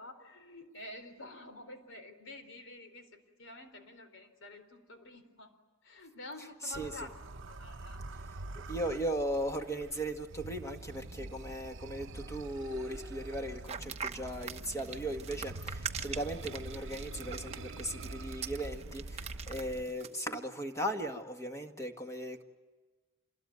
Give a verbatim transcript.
E diciamo, questo è- vedi, vedi, questo effettivamente è meglio organizzare il tutto prima, da non Sì, sì. sottovalutare secondo me, eh. Io, io organizzerei tutto prima anche perché come, come hai detto tu rischi di arrivare che il concerto è già iniziato. Io invece solitamente quando mi organizzo per esempio per questi tipi di, di eventi, eh, se vado fuori Italia ovviamente come